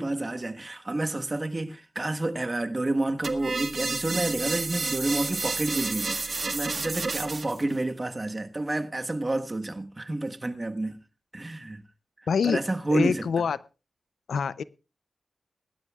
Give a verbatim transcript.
मजा आ जाए। अब मैं सोचता था कि काश वो डोरेमोन का वो एक एपिसोड मैंने देखा था जिसमें डोरेमोन की पॉकेट गिर गई थी, मैं सोचा था क्या वो पॉकेट मेरे पास आ जाए। तो मैं ऐसा बहुत सोचा हूँ बचपन में अपने, भाई पर ऐसा हो नहीं एक वो सकता। आ, हाँ एक